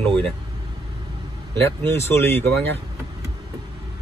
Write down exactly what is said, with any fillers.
nồi này, led như Soli các bác nhá.